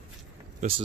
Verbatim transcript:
This is